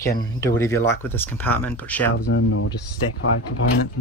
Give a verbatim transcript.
can do whatever you like with this compartment, put shelves in or just stack high components.